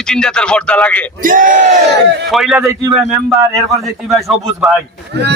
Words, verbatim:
তিন জাতের পর্দা লাগে, পয়লা যেতে ভাই মেম্বার, এরপর যেতে ভাই সবুজ ভাই।